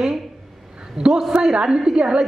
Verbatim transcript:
दोष चाहिँ राजनीतिज्ञहरूलाई